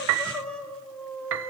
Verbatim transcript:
(no speech)